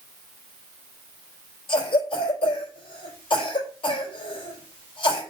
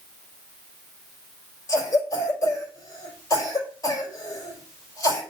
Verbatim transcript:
(no speech)